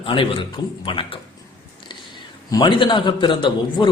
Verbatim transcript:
அனைவருக்கும் வணக்கம். மனிதனாக பிறந்த ஒவ்வொரு